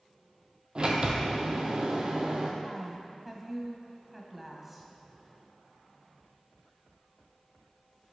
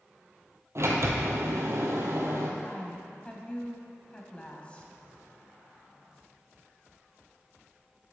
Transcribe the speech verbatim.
Hi, have you at last